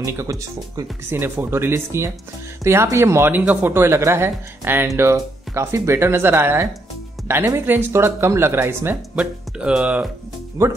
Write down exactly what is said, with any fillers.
Morning का कुछ किसी ने फोटो रिलीज की है। तो यहाँ पे ये मॉर्निंग का फोटो लग रहा है एंड uh, काफी बेटर नजर आया है। डायनेमिक रेंज थोड़ा कम लग रहा है इसमें, बट गुड